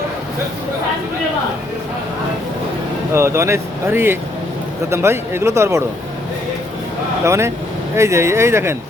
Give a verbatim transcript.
ও তো মানে আরে দাদাম ভাই এগুলো তো আর বড়, তার মানে এই যে এই দেখেন